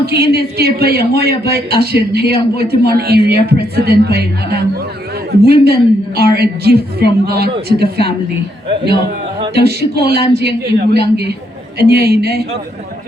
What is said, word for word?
in this state by yang oya by ashin hayang Boitumon area president by yang women are a gift from God to the family. No, daw shikolan jeng ibulang ge anya ine